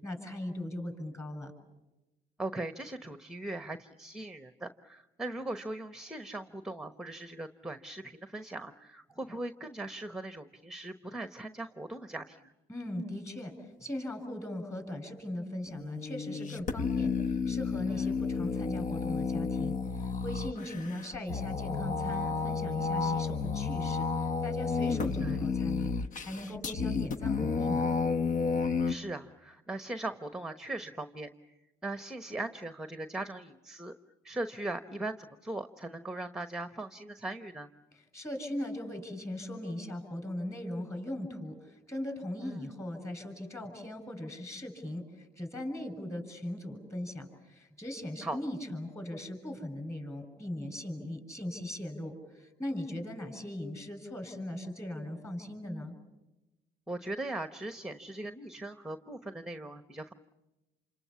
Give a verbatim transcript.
那参与度就会更高了。OK，这些主题乐还挺吸引人的。那如果说用线上互动啊，或者是这个短视频的分享啊，会不会更加适合那种平时不太参加活动的家庭啊？嗯，的确，线上互动和短视频的分享呢，确实是更方便，适合那些不常参加活动的家庭。微信群呢，晒一下健康餐，分享一下洗手的趣事，大家随手就能够参与，还能够互相点赞鼓励呢。是啊，那线上活动啊确实方便。那信息安全和这个家长隐私，社区啊一般怎么做才能够让大家放心的参与呢？社区呢就会提前说明一下活动的内容和用途，征得同意以后再收集照片或者是视频，只在内部的群组分享，只显示好。昵称或者是部分的内容，避免信息信息泄露。那你觉得哪些隐私措施呢是最让人放心的呢？我觉得呀，只显示这个昵称和部分的内容啊比较放。